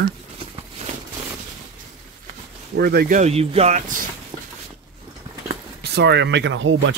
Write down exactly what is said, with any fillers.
where they go. You've got, sorry, I'm making a whole bunch